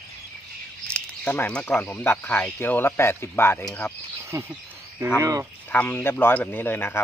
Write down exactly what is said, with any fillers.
สมัยเมื่อก่อนผมดักขายกิโลละแปดสิบบาทเองครับทำทำเรียบร้อยแบบนี้เลยนะครับ